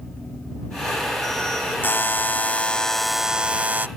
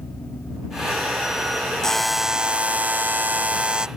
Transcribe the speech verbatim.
(no speech)